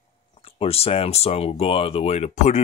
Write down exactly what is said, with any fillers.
or Samsung will go out of the way to put it